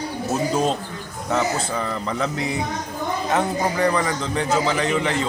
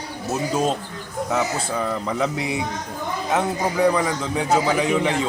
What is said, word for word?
bundok, tapos uh, malamig. Ang problema lang doon, medyo malayo-layo.